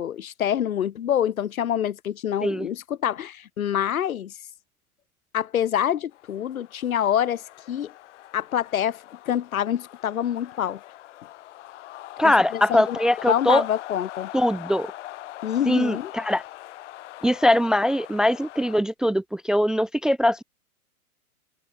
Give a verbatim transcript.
externo muito boa, então tinha momentos que a gente não, não escutava. Mas, apesar de tudo, tinha horas que a plateia cantava, a gente escutava muito alto. Cara, a plateia cantou tudo. Uhum. Sim, cara. Isso era o mais, mais incrível de tudo, porque eu não fiquei próximo